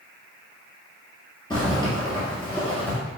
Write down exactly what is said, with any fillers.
(no speech)